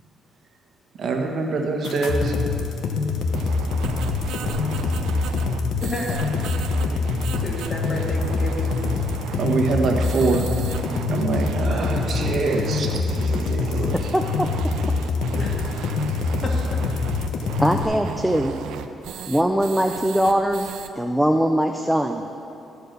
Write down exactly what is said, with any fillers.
I remember those days. Oh, we had like four. I'm like, ah, oh, jeez. I have two. One with my two daughters and one with my son.